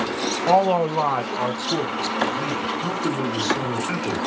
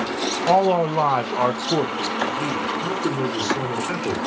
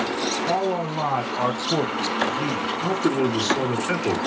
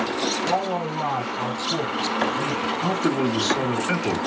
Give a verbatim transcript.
All our lives are important. We hope that we'll discover simple